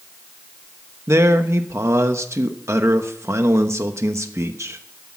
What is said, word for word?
There he paused to utter a final insulting speech.